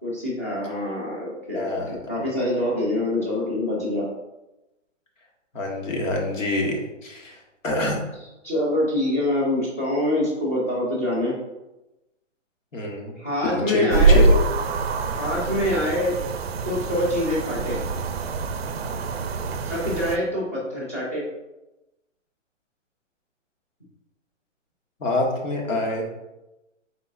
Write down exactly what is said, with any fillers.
कुर्सी था, हाँ, ओके, ओके। हाँ। काफ़ी सारे जवाब दे दिए मैंने, चलो ठीक है, बच गया। हाँ जी, हाँ जी। चलो ठीक है, मैं पूछता हूँ, इसको बताओ तो जाने। हुँ, हाथ में पूछिए, आए, पूछिए। हाथ में आए तो सौ चीजें काटे, थक जाए तो पत्थर चाटे। हाथ में आए